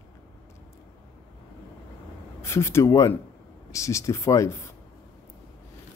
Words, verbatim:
fifty-one sixty-five.